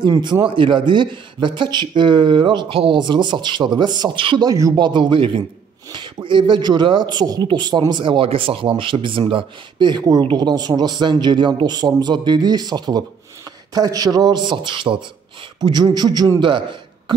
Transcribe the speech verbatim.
imtina elədi və təkrar hal-hazırda satışdadır və satışı da yubadıldı evin. Bu evə görə çoxlu dostlarımız əlaqə saxlamışdı bizimlə. Beh qoyulduqdan sonra zəng eləyən dostlarımıza dedik, satılıb. Təkrar satışdadır. Bugünkü gündə